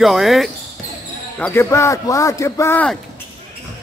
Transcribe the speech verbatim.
Go, Ant. Now get back, Black, get back.